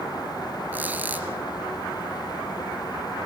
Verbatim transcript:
(no speech)